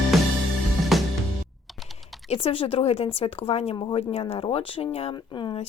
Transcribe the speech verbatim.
І це вже другий день святкування мого дня народження.